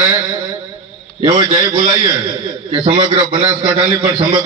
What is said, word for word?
એવો જય બોલાઈએ કે સમગ્ર બનાસકાંઠાની પણ સમગ્ર